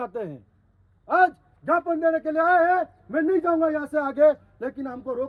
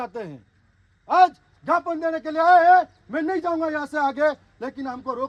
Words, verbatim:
आते हैं। आज ज्ञापन देने के लिए आए हैं, मैं नहीं जाऊंगा यहाँ से आगे, लेकिन हमको रोक